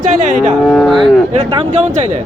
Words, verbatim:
চাইলেন এটা এটার দাম কেমন চাইলেন?